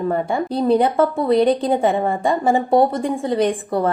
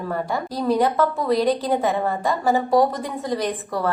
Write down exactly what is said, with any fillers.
అన్నమాట. ఈ మినపప్పు వేడెక్కిన తర్వాత మనం పోపు దినుసులు వేసుకోవాలి.